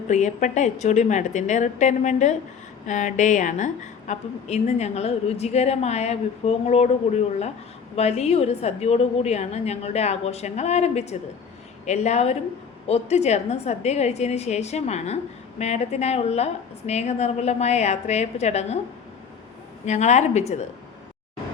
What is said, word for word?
പ്രിയപ്പെട്ട H O D മാഡത്തിൻ്റെ retirement day ആണ്. അപ്പം ഇന്ന് ഞങ്ങൾ രുചികരമായ വിഭവങ്ങളോട് കൂടിയുള്ള വലിയൊരു സദ്യയോടുകൂടിയാണ് ഞങ്ങളുടെ ആഘോഷങ്ങൾ ആരംഭിച്ചത്. എല്ലാവരും ഒത്തുചേർന്ന് സദ്യ കഴിച്ചതിന് ശേഷമാണ് മാഡത്തിനായുള്ള സ്നേഹനിർമ്മലമായ യാത്രയയപ്പ് ചടങ്ങ് ഞങ്ങൾ ആരംഭിച്ചത്.